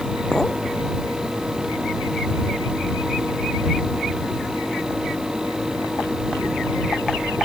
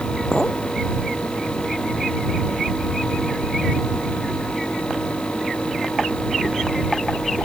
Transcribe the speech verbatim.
(no speech)